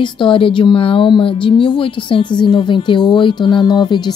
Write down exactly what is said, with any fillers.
História de uma Alma, de mil oitocentos e noventa e oito, na nova edição.